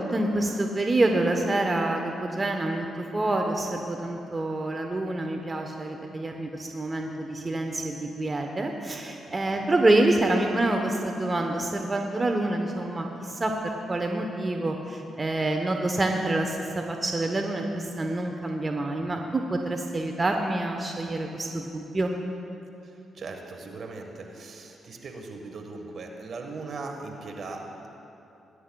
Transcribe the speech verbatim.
In questo periodo la sera dopo cena mi metto fuori, osservo tanto la luna, mi piace ritagliarmi questo momento di silenzio e di quiete. Ehm, proprio ieri sera mi ponevo questa domanda osservando la luna, dicevo: "Ma chissà per quale motivo, ehm, noto sempre la stessa faccia della luna e questa non cambia mai." Ma tu potresti aiutarmi a sciogliere questo dubbio? Certo, sicuramente. Ti spiego subito. Dunque, la Luna impiega